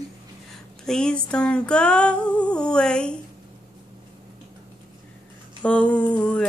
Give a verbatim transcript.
Please don't go away. Oh.